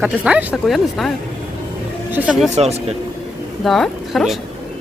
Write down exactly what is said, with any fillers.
А ти знаєш таку? Я не знаю. Швейцарська. Да? Хороша?